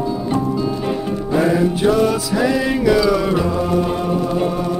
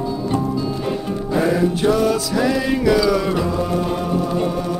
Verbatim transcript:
and just hang around.